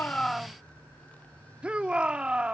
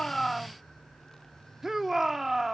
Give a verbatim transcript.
Two, uh...